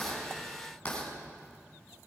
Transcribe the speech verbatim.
(no speech)